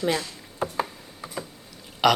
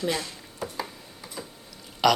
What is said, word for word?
mehr.